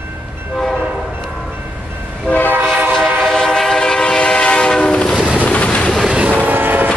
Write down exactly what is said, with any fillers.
(no speech)